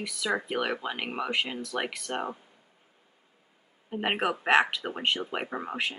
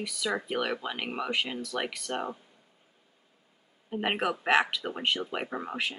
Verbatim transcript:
circular blending motions like so, and then go back to the windshield wiper motion.